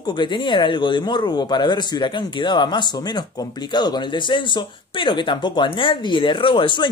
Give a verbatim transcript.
Lo que tenía era algo de morbo para ver si Huracán quedaba más o menos complicado con el descenso, pero que tampoco a nadie le roba el sueño.